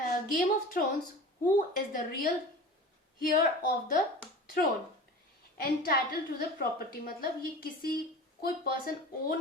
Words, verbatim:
uh, Game of Thrones, who is the real heir of the throne? Entitled to the property, मतलब ये किसी कोई person own